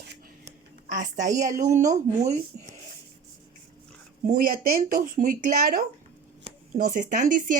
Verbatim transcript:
Hasta ahí, alumnos, muy, muy atentos, muy claro. Nos están diciendo